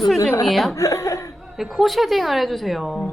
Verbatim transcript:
수술 중이에요? 네, 코 쉐딩을 해주세요.